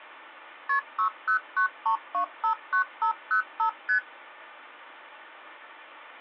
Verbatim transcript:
(no speech)